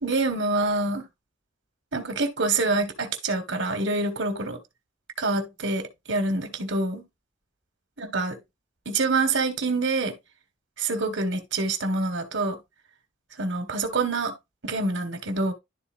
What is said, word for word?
ゲームは、なんか結構すぐ飽き飽きちゃうから、いろいろコロコロ変わってやるんだけど、なんか一番最近ですごく熱中したものだと、そのパソコンのゲームなんだけど、